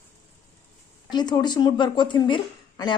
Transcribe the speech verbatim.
टाकली थोडीशी मुठभर कोथिंबीर आणि